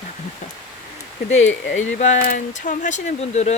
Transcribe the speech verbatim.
근데 일반 처음 하시는 분들은